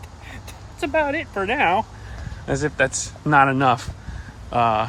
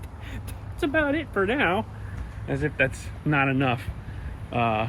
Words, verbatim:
That's about it for now. As if that's not enough. Uh,